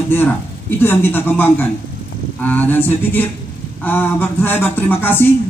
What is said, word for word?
daerah. Itu yang kita kembangkan. Uh, dan saya pikir uh, saya berterima kasih